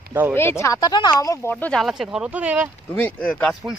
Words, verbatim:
দাও এই ছাতাটা না আমার বড় জ্বালাচ্ছে, ধরো তো দেবে। তুমি কাশফুল